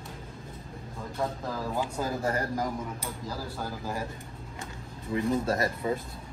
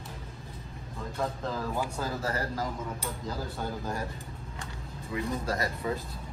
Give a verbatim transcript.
So I cut uh, one side of the head, now I'm going to cut the other side of the head. Remove the head first.